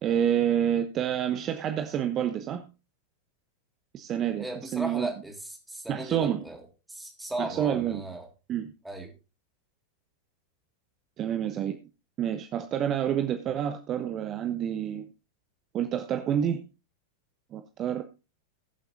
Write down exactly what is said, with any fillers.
آه، انت مش شايف حد احسن من بالدي صح؟ السنه دي آه، حاسس بصراحة ان لا، الس- السنة دي لا، محسومه. آه، ص- صعبة محسومه آه، ان بالبلد. انا. مم. ايوه. تمام يا سعيد، ماشي هختار انا قلوب الدفاع. هختار عندي، قلت اختار كوندي واختار